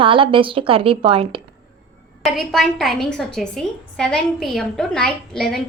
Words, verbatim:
చాలా best curry point. Curry point timings వచ్చేసి seven PM to night eleven